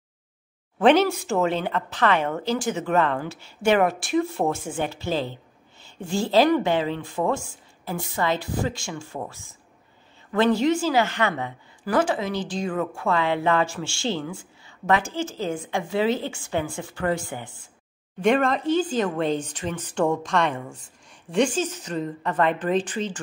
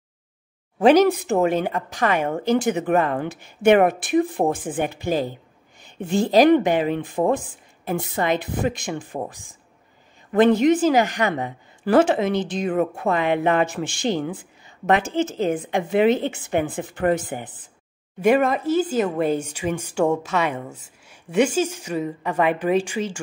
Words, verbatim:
When installing a pile into the ground, there are two forces at play: the end-bearing force and side friction force. When using a hammer, not only do you require large machines, but it is a very expensive process. There are easier ways to install piles. This is through a vibratory drill.